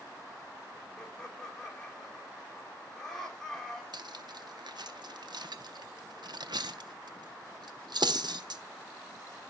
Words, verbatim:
(no speech)